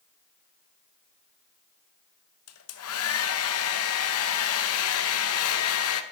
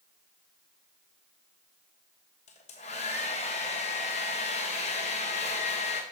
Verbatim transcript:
(no speech)